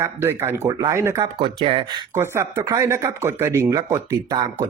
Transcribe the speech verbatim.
ครับด้วยการกดไลค์นะครับกดแชร์กด ซับสไครบ์ นะครับกดกระดิ่งและกดติดตามกด